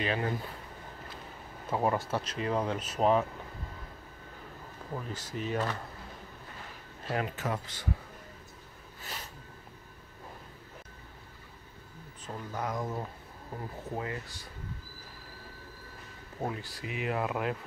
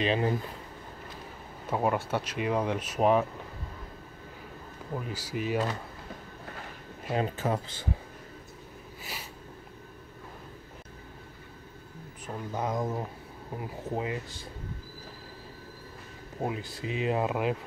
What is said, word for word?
Vienen esta gorra está chida, del SWAT, policía, handcuffs, un soldado, un juez, policía, ref.